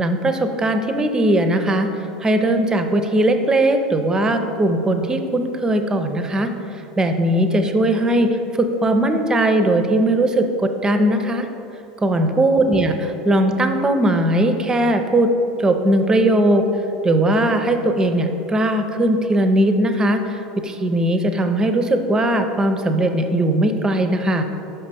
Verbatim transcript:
หลังประสบการณ์ที่ไม่ดีอะนะคะให้เริ่มจากเวทีเล็กๆหรือว่ากลุ่มคนที่คุ้นเคยก่อนนะคะแบบนี้จะช่วยให้ฝึกความมั่นใจโดยที่ไม่รู้สึกกดดันนะคะก่อนพูดเนี่ยลองตั้งเป้าหมายแค่พูดจบหนึ่งประโยคหรือว่าให้ตัวเองเนี่ยกล้าขึ้นทีละนิดนะคะวิธีนี้จะทำให้รู้สึกว่าความสำเร็จเนี่ยอยู่ไม่ไกลนะคะ